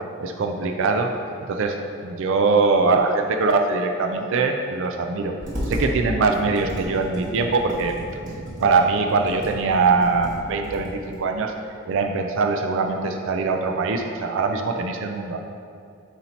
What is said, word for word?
es complicado. Entonces, yo a la gente que lo hace directamente los admiro. Sé que tienen más medios que yo en mi tiempo, porque para mí, cuando yo tenía veinte, veinticinco años, era impensable seguramente salir a otro país. O sea, ahora mismo tenéis el mundo.